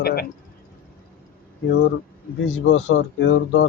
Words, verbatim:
কেউর বিশ বছর, কেউর দশ